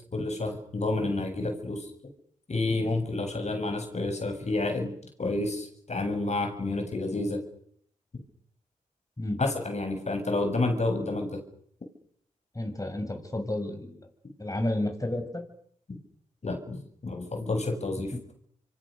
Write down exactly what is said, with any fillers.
كل شهر ضامن إن هيجيلك فلوس. في ممكن لو شغال مع ناس كويسة في عائد كويس، تتعامل مع كوميونتي لذيذة مم. مثلا يعني. فأنت لو قدامك ده وقدامك ده، انت انت بتفضل العمل المكتبي اكتر؟ لا ما بفضلش التوظيف.